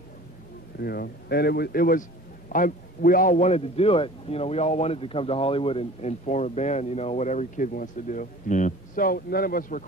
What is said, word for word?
You know, and it was, it was, I'm, we all wanted to do it. You know, we all wanted to come to Hollywood and, and form a band, you know, what every kid wants to do. Yeah. So none of us were